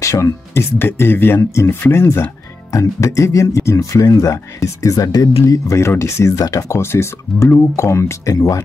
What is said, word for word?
is the avian influenza. And the avian influenza is, is a deadly viral disease that causes blue combs and what